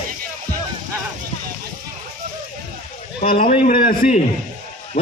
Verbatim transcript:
Pak Lawing Bregasi